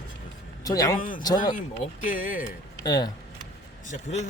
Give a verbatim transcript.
전 양 저는 사장님 어깨에 예. 진짜 그런